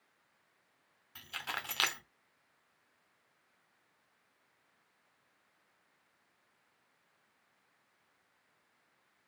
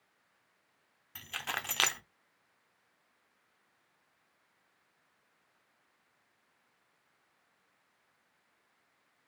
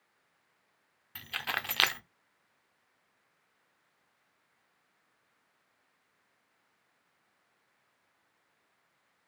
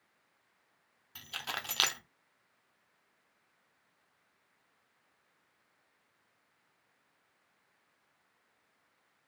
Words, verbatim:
(no speech)